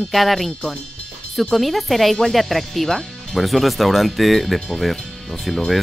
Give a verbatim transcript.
en cada rincón. ¿Su comida será igual de atractiva? Bueno, es un restaurante de poder, ¿no? Si lo ves